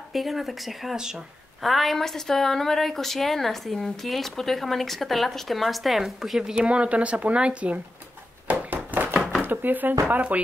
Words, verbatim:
πήγα να τα ξεχάσω. Α, είμαστε στο νούμερο είκοσι ένα στην Kiehl's που το είχαμε ανοίξει κατά λάθος, θυμάστε, που είχε βγει μόνο το ένα σαπουνάκι. Το οποίο φαίνεται πάρα πολύ